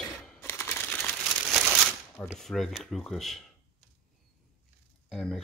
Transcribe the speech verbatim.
are the Freddy Krueger's M X